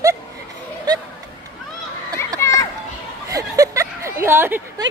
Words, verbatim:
Rồi